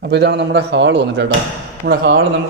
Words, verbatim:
അപ്പോൾ ഇതാണ് നമ്മുടെ ഹാൾ വന്നിട്ട് കേട്ടോ. നമ്മുടെ ഹാൾ നമുക്ക്